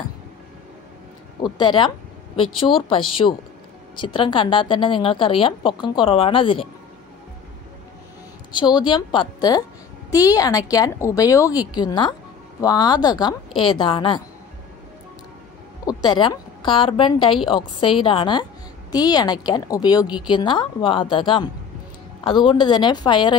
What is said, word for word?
ഉത്തരം വെച്ചൂർ പശു. ചിത്രം കണ്ടാൽ തന്നെ നിങ്ങൾക്കറിയാം പൊക്കം കുറവാണ് അതിന്. ചോദ്യം പത്ത്. തീ അണയ്ക്കാൻ ഉപയോഗിക്കുന്ന വാതകം ഏതാണ്? ഉത്തരം കാർബൺ ഡൈ ഓക്സൈഡാണ് തീ അണയ്ക്കാൻ ഉപയോഗിക്കുന്ന വാതകം. അതുകൊണ്ട് തന്നെ ഫയർ